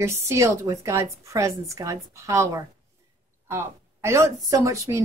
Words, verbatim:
You're sealed with God's presence, God's power. Uh, I don't so much mean